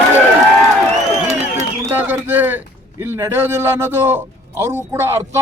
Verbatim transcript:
ಈ ರೀತಿ ಗುಂಡಾಗರ್ದಿ ಇಲ್ಲಿ ನಡೆಯೋದಿಲ್ಲ ಅನ್ನೋದು ಅವ್ರಿಗೂ ಕೂಡ ಅರ್ಥ